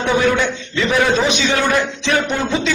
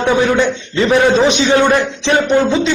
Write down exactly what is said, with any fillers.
വിവരദോഷികളുടെ ചിലപ്പോൾ ബുദ്ധി